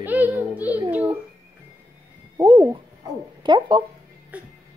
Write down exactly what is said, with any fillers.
Ooh, careful.